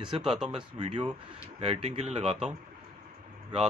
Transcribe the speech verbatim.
इससे बताता हूँ मैं वीडियो एडिटिंग के लिए लगाता हूँ रात